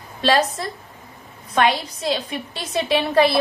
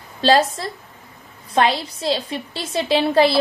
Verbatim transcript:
plus five से fifty से ten का ये